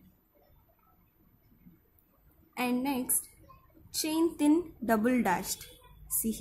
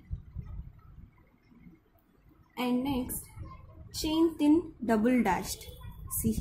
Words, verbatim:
And next chain thin double dashed. See